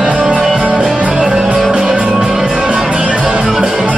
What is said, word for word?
(no speech)